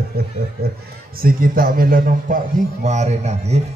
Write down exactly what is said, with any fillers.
Si kita mela nampak ni kemarin lah eh.